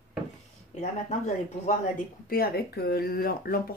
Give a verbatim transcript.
Et là maintenant vous allez pouvoir la découper avec euh, l'emporte